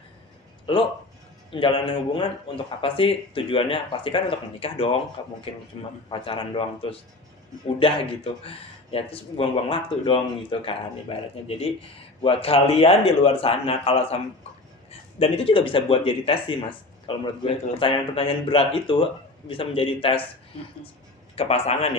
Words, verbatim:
lo menjalani hubungan untuk apa sih tujuannya? Pasti kan untuk menikah dong, gak mungkin cuma pacaran doang terus udah gitu ya, terus buang-buang waktu dong gitu kan ibaratnya. Jadi buat kalian di luar sana kalau sam- dan itu juga bisa buat jadi tes sih mas, kalau menurut gue pertanyaan-pertanyaan berat itu bisa menjadi tes ke pasangan ya.